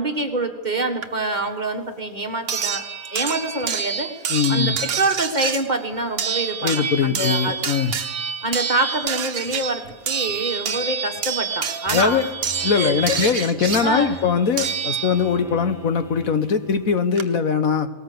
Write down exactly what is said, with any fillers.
நம்பிக்கை குடுத்து அந்த ப அவங்கள வந்து பார்த்தீங்கன்னா ஏமாத்திட்டா ஏமாத்த சொல்ல முடியாது. அந்த ம். பெற்றோர்கள் சைடும் பார்த்தீங்கன்னா, ரொம்பவே இது புரியுது, பண்ணான். புரியுது, அந்த புரியுது. அது ம். அந்த தாக்கத்துலேருந்து வெளியே வரதுக்கு ரொம்பவே கஷ்டப்பட்டான். ஆனா அதாவது இல்ல, இல்ல. எனக்கு எனக்கு என்னன்னா, ஆ. இப்ப வந்து ஃபர்ஸ்ட்டு வந்து ஓடி போலான்னு பொண்ண கூட்டிட்டு வந்துட்டு, திருப்பி வந்து இல்ல வேணாம்.